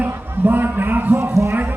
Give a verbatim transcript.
บ้านนาข้อควาย